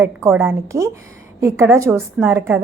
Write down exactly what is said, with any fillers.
పెట్టుకోవడానికి. ఇక్కడ చూస్తున్నారు కదా